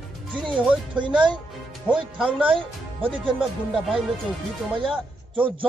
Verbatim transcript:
दिनै हय थैनाय हय थांनाय बदि केनबा गुन्डा भाई न चौ भी तो मया चौ